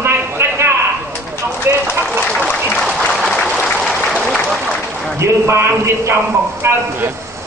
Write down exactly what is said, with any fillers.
đại ca trong cái các dương bàn bên trong một cân